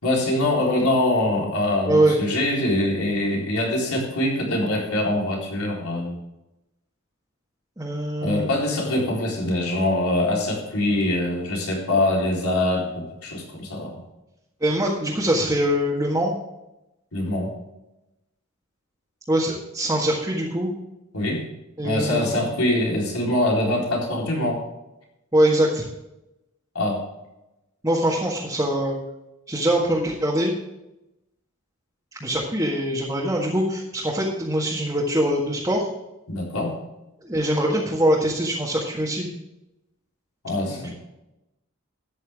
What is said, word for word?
Bah, sinon, euh, non, Ouais, euh, ouais. j'ai, et- il y a des circuits que tu aimerais faire en voiture. euh, euh, pas des Euh, circuits professionnels, genre euh, un circuit, euh, je sais pas, les Alpes ou quelque chose comme ça. et moi, du coup, ça serait euh, Le Mans. Le Mans. Ouais, c'est c'est un circuit, du coup. Oui. Et, Mais c'est un euh, circuit seulement à vingt-quatre heures du Mans. ouais, exact. Ah, Moi, franchement, je trouve ça. J'ai déjà un peu regardé le circuit et j'aimerais bien, du coup, parce qu'en fait, moi aussi, j'ai une voiture euh, de sport d'accord. et j'aimerais bien pouvoir la tester sur un circuit aussi. Ah, Donc, c'est-